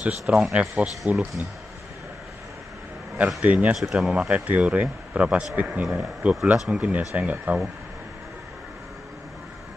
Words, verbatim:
Strong Evo sepuluh nih, R D nya sudah memakai Deore. Berapa speed nih, kayak dua belas mungkin ya, saya nggak tahu.